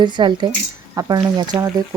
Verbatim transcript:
चालते. आपण याच्यामध्ये